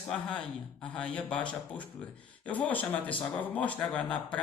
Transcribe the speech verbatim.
com a rainha. A rainha baixa a postura. Eu vou chamar a atenção agora, vou mostrar agora na prática